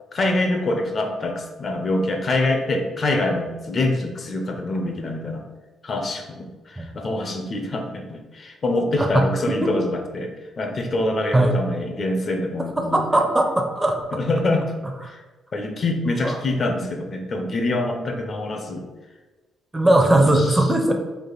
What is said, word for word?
海外旅行でかかったくなんか病気は海外って、海外の現地の薬を買って飲むべきだみたいな話を、友達に聞いたんで、まあ、持ってきたロキソニンとかじゃなくて、なんか適当な流れのために原生でも。めちゃくちゃ聞いたんですけどね。でも下痢は全く治らず。まあ、そうですね。